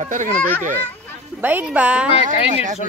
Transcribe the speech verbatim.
byte பா